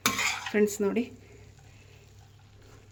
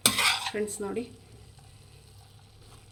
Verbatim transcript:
friends ನೋಡಿ